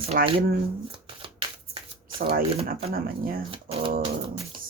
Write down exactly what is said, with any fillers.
selain selain apa namanya uh,